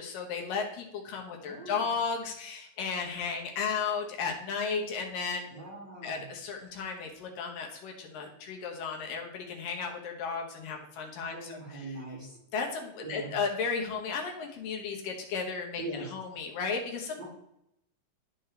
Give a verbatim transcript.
So they let people come with their dogs and hang out at night, and then at a Wow. certain time, they flick on that switch and the tree goes on and everybody can hang out with their dogs and have a fun time, so Oh, how nice. that's a w Yeah. a very homey I like when communities get together and make it Yes. homey, right? Because some